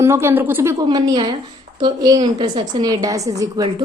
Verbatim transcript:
दोनों के अंदर कुछ भी कॉमन नहीं आया, तो A intersection A dash is equal to